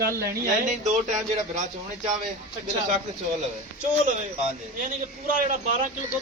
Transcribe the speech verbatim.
ਗੱਲ ਲੈਣੀ ਹੈ ਨਹੀਂ ਦੋ ਟਾਈਮ ਜਿਹੜਾ ਵਿਰਾਹ ਚੋਣੇ ਚਾਵੇ ਬਿਲ ਸਖਤ ਚੋਲ ਹੋਵੇ ਚੋਲ ਹੋਵੇ ਹਾਂਜੀ ਯਾਨੀ ਕਿ ਪੂਰਾ ਜਿਹੜਾ ਬਾਰਾਂ ਕਿਲੋ